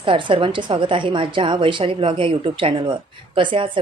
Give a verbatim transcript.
नमस्कार, सर्वांचे स्वागत आहे माझ्या वैशाली ब्लॉग या यूट्यूब चॅनलवर. कसे आहात